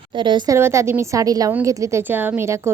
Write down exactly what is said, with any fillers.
तर सर्वात आधी मी साडी लावून घेतली, त्याच्या मिऱ्या करून